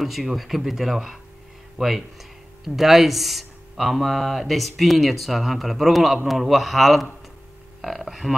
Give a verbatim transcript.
شيء وحكي بدلا وح واي دايس أما دايسبينيا تصار هانكلا بروبلم أبنول هو حالة